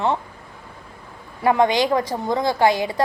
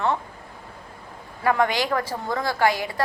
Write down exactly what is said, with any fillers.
நம்ம வேக வச்ச முருங்கைக்காய் எடுத்து